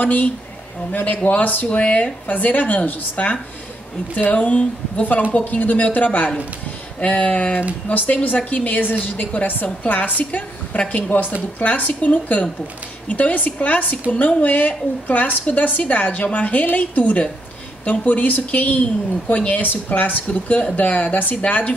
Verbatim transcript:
O meu negócio é fazer arranjos, tá? Então, vou falar um pouquinho do meu trabalho. É, nós temos aqui mesas de decoração clássica, para quem gosta do clássico no campo. Então, esse clássico não é o clássico da cidade, é uma releitura. Então, por isso, quem conhece o clássico do, da, da cidade